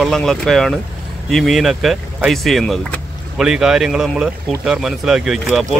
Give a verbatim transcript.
വള്ളങ്ങളൊക്കെയാണ് ഈ മീനൊക്കെ ഐസ് ചെയ്യുന്നത്. അപ്പോൾ ഈ കാര്യങ്ങൾ നമ്മൾ കൂട്ടുകാർ മനസ്സിലാക്കി വയ്ക്കുക. അപ്പോൾ